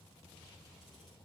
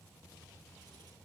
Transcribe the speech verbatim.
(no speech)